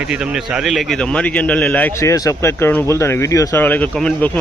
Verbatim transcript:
માહિતી તમને સારી લાગી તો અમારી ચેનલને લાઈક શેર સબસ્ક્રાઈબ કરવાનું ભૂલતા નહીં. વિડીયો સારો લાગ્યો કમેન્ટ બોક્સમાં